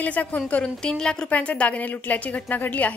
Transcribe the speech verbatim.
महिलेचा खून करून तीन लाख रुपयांचे दागिने लुटल्याची घटना घडली आहे।